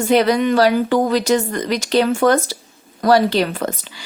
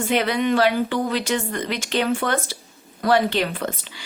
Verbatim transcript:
seven, one, two, which is which came first? one came first.